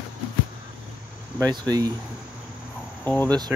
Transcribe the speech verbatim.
basically all this